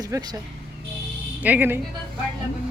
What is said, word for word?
पेक्षा काय की नाही.